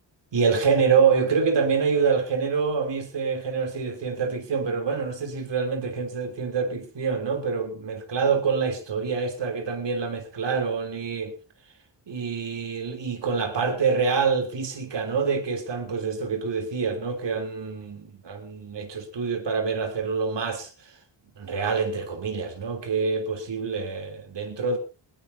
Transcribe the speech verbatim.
Y el género, yo creo que también ayuda al género, a mí este género así de ciencia ficción, pero bueno, no sé si realmente es de ciencia ficción, ¿no? Pero mezclado con la historia esta que también la mezclaron y, y, y con la parte real, física, ¿no? De que están, pues esto que tú decías, ¿no? Que han, han hecho estudios para ver hacerlo lo más real, entre comillas, ¿no? Que posible dentro.